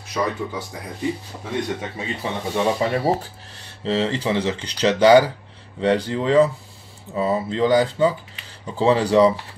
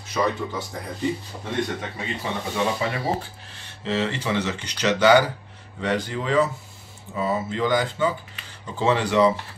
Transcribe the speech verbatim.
sajtot azt teheti. Na nézzétek meg, itt vannak az alapanyagok. Itt van ez a kis cheddar verziója a Violife-nak. Akkor van ez a